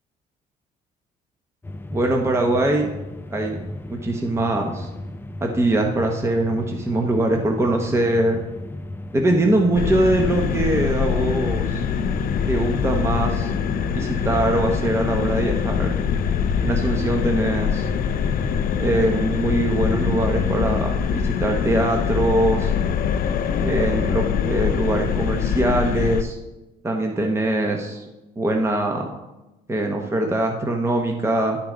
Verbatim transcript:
Bueno, en Paraguay hay muchísimas actividades para hacer, muchísimos lugares por conocer, dependiendo mucho de lo que a vos te gusta más visitar o hacer a la hora de viajar. En Asunción tenés eh, muy buenos lugares para visitar teatros, eh, lo- eh, lugares comerciales, también tenés buena eh, oferta gastronómica.